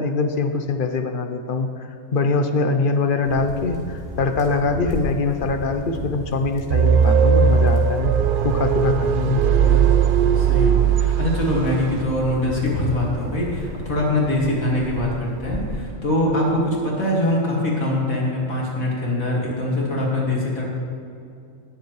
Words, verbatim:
एकदम same to same वैसे बना देता हूँ, बढ़िया उसमें अनियन वगैरह डाल के तड़का लगा के फिर मैगी मसाला डाल के उसको एकदम चाउमीन स्टाइल में खाता हूँ, मज़ा आता है सूखा सूखा खाने में। सही। अच्छा चलो मैगी की तो और नूडल्स की बहुत बात हो गई, थोड़ा अपना देसी खाने की बात करते हैं। तो आपको कुछ पता है जो हम काफ़ी कम टाइम में पाँच मिनट के अंदर एकदम से थोड़ा अपना देसी तक